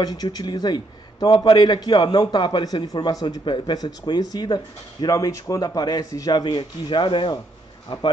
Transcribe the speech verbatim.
a gente utiliza aí. Então o aparelho aqui, ó, não tá aparecendo informação de peça desconhecida. Geralmente quando aparece já vem aqui já, né, ó.